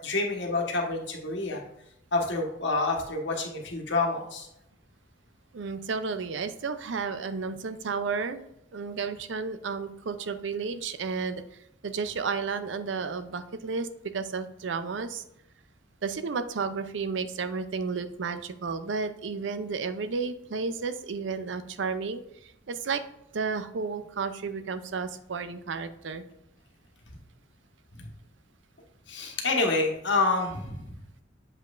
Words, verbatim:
dreaming about traveling to Korea after uh, after watching a few dramas. Mm, totally. I still have a Namsan Tower, um, Gamcheon um, Cultural Village, and the Jeju Island on the uh, bucket list because of dramas. The cinematography makes everything look magical, but even the everyday places, even uh, charming, it's like the whole country becomes a supporting character. Anyway, um,